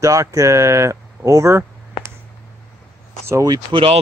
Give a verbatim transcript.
dock uh, over. So we put all